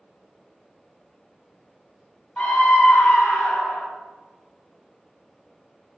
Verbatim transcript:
(no speech)